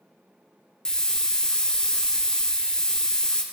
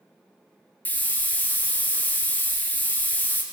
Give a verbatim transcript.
(no speech)